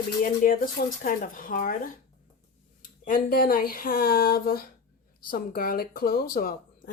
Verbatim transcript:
be in there. This one's kind of hard. And then I have some garlic cloves, about